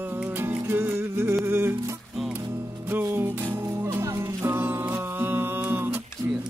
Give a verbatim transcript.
이끌은 너구리나